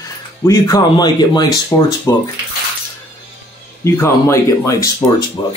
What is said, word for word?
Will you call Mike at Mike's Sportsbook? You call Mike at Mike's Sportsbook.